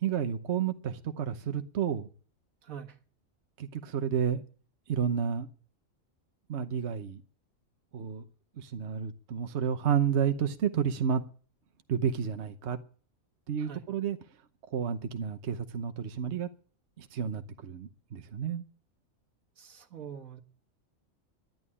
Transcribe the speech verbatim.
被害を被った人からすると、はい、結局それでいろんな、まあ、利害を失われると、もうそれを犯罪として取り締まるべきじゃないかっていうところで、はい、公安的な警察の取り締まりが必要になってくるんですよね。そう